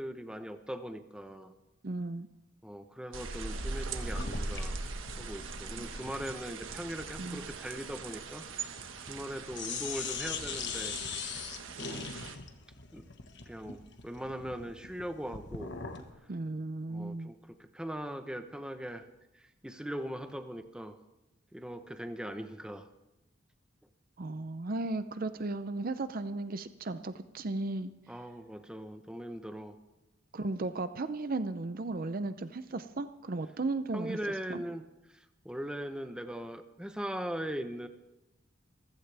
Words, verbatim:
이 많이 없다 보니까 음. 어 그래서 좀 심해진 게 아닌가 하고 있어. 그리고 주말에는 이제 평일에 계속 음. 그렇게 달리다 보니까 주말에도 운동을 좀 해야 되는데 음, 그냥 웬만하면은 쉬려고 하고 음. 어 좀 그렇게 편하게 편하게 있으려고만 하다 보니까 이렇게 된 게 아닌가. 어, 하긴 그래도 야는 회사 다니는 게 쉽지 않다, 그치? 아 맞아, 너무 힘들어. 그럼 너가 평일에는 운동을 원래는 좀 했었어? 그럼 어떤 운동을 했었어? 평일에는 원래는 내가 회사에 있는